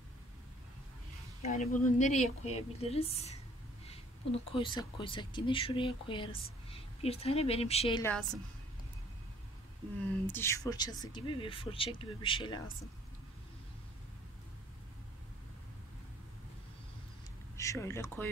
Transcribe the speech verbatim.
Yani bunu nereye koyabiliriz? Bunu koysak koysak yine şuraya koyarız. Bir tane benim şey lazım. Hmm, diş fırçası gibi bir fırça gibi bir şey lazım. Şöyle koy.